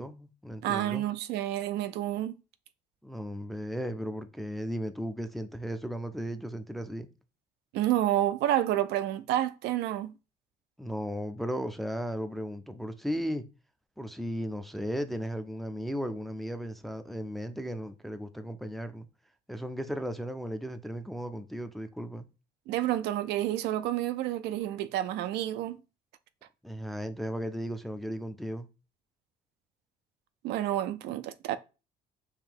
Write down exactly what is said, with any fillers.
No, no Ay, entiendo. no sé, dime tú. No, hombre, pero ¿por qué? Dime tú qué sientes eso, cómo te he hecho sentir así. No, por algo lo preguntaste, ¿no? No, pero, o sea, lo pregunto por si, por si, no sé, tienes algún amigo, alguna amiga pensada en mente que, no- que le gusta acompañarnos. ¿Eso en qué se relaciona con el hecho de sentirme incómodo contigo? Tu disculpa. De pronto no quieres ir solo conmigo y por eso quieres invitar más amigos. Ajá, entonces, ¿para qué te digo si no quiero ir contigo? Bueno, buen punto está.